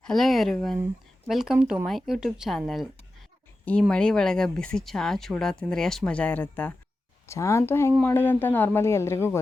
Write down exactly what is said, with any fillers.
Hello everyone, welcome to my YouTube channel. ಈ ಮಳೆ ಒಳಗೆ ಬಿಸಿ ಚಹಾ ಚೂಡ ತಿಂದರೆ ಎಷ್ಟು ಮಜಾ ಇರುತ್ತೆ. ಚಹಾ ಅಂತೂ ಹೆಂಗೆ ಮಾಡೋದಂತ ನಾರ್ಮಲಿ ಎಲ್ರಿಗೂ ಗೊತ್ತು.